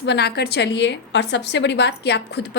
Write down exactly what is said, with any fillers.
बनाकर चलिए और सबसे बड़ी बात कि आप खुद पर